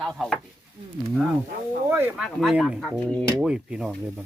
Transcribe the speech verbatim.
เท่าเท่าดิโอ้ยมากกับมาตามครับโอ้ยพี่น้องเลย